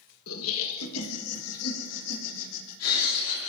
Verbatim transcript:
(no speech)